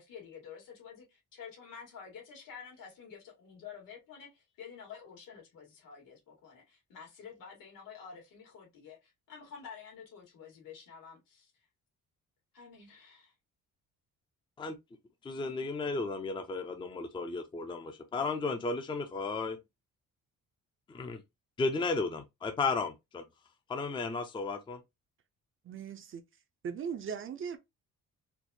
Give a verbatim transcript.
دیگه درسته تو بازی، چرا چون من تارگتش کردم تصمیم گرفته اونجا رو ول کنه بیاد این آقای اوشن رو تو بازی تارگت بکنه. مسیرت باید به این آقای عارفی میخورد دیگه. من میخوام برآیند تو تو بازی بشنوم. همین. من تو زندگیم ندیدم یه نفر اینقدر دنبال تارگت خوردم باشه. پرام جان چالشو میخوای؟ جدی ندیده بودم. آی پرام جان خانم مهناز صحبت کن. مرسی. ببین جنگ